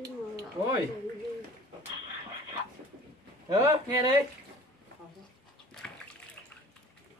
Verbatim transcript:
Ôi. Đó, nghe đi.